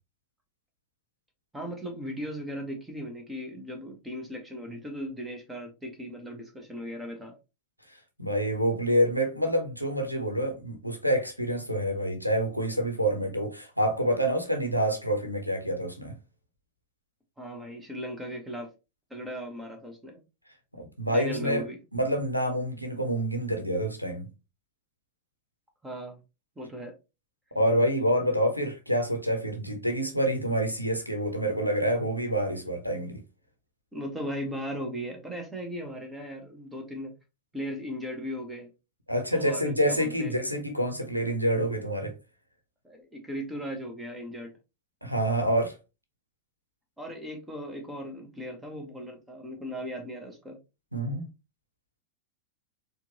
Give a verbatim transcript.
हाँ, मतलब वीडियोज़ वगैरह देखी थी मैंने कि जब टीम सिलेक्शन हो रही थी तो दिनेश कार्तिक ही मतलब डिस्कशन वगैरह में था। भाई वो प्लेयर में मतलब जो मर्जी बोलो, उसका एक्सपीरियंस तो है भाई, चाहे वो कोई सा भी फॉर्मेट हो। आपको पता है ना उसका निधास ट्रॉफी में क्या किया था उसने। हाँ भाई, श्रीलंका के खिलाफ तगड़ा मारा था उसने, भाई फाइनल में उसने वो भी। मतलब नामुमकिन को मुमकिन कर दिया था उस टाइम। हाँ, वो तो है। और भाई और बताओ फिर क्या सोचा है, फिर जीतेगी इस बार ही तुम्हारी सी एस के? वो तो मेरे को लग रहा है होगी बाहर इस बार टाइमली। वो तो भाई बाहर हो गई है, पर ऐसा है कि हमारे ना यार दो तीन प्लेयर्स इंजर्ड भी हो गए। अच्छा, जैसे और क्या जैसे कि बोलते हैं, जैसे कि कौन से प्लेयर इंजर्ड हो गए तुम्हारे? एक ऋतुराज हो गया इंजर्ड। हाँ हाँ, और? और एक एक और प्लेयर था, वो बॉलर था, मेरे को नाम याद नहीं आ रहा उसका। हम्म।